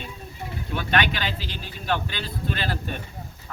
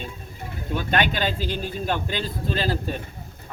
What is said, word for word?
किंवा काय करायचं हे नियोजन गावकऱ्यांनी सुचवल्यानंतर